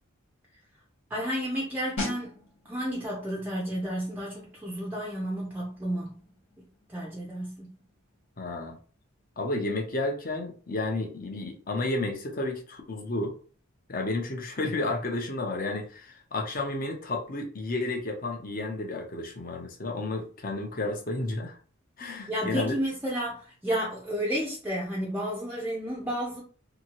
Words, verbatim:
Ayhan, yemek yerken hangi tatları tercih edersin? Daha çok tuzludan yana mı, tatlı mı tercih edersin? Ha. Abla yemek yerken yani bir ana yemekse tabii ki tuzlu. Yani benim çünkü şöyle bir arkadaşım da var. Yani akşam yemeğini tatlı yiyerek yapan, yiyen de bir arkadaşım var mesela. Onunla kendimi kıyaslayınca Ya peki genelde mesela, ya öyle işte, hani bazılarının bazı